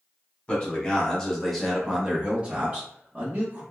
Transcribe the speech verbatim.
But to the gods, as they sat upon their hilltops, a new